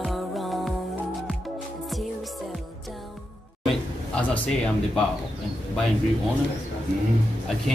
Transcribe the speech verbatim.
As I say, I'm the bar, bar and grill owner. Mm-hmm. I can't